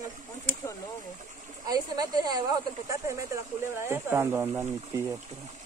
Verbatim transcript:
Un chicho lobo. Ahí se mete debajo del petate, se mete la culebra esa. Estando andando mi tía, pero...